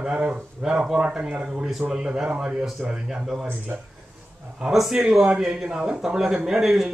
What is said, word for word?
வேற வேற போராட்டங்கள் நடக்கக்கூடிய சூழல்ல வேற மாதிரி யோசிச்சிடாதீங்க. அந்த மாதிரி இல்லை. அரசியல்வாதி ஐயனாதன் தமிழக மேடைகளில்